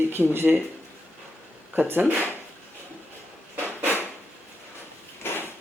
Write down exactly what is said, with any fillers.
İkinci katın